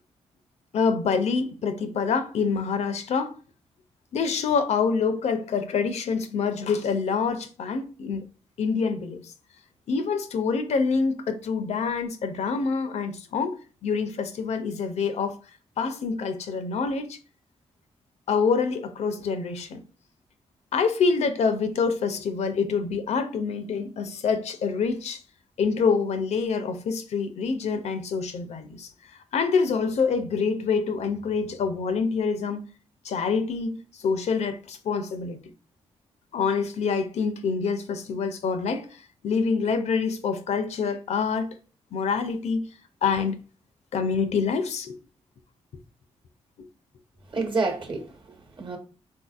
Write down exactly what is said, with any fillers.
uh, Bali Pratipada in Maharashtra. They show how local cu- traditions merge with a large pan in Indian beliefs. Even storytelling uh, through dance, uh, drama, and song during festival is a way of passing cultural knowledge uh, orally across generation. I feel that uh, without festival, it would be hard to maintain a, such a rich interwoven layer of history, region, and social values. And there is also a great way to encourage a volunteerism, charity, social responsibility. Honestly, I think India's festivals are like living libraries of culture, art, morality, and community lives. Exactly.